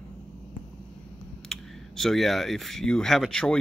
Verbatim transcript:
So yeah, if you have a choice